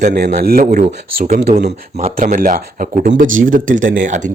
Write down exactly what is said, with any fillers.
തന്നെ നല്ല ഒരു സുഖം തോന്നും. മാത്രമല്ല കുടുംബജീവിതത്തിൽ തന്നെ അതിൻ്റെ